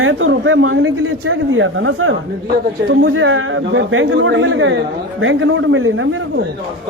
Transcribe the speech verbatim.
मैं तो रुपए मांगने के लिए चेक दिया था ना सर, दिया था तो मुझे बैंक नोट मिल गए, बैंक नोट मिले ना मेरे को।